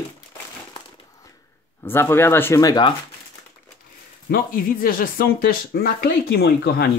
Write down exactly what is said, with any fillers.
Zapowiada się mega. No i widzę, że są też naklejki, moi kochani.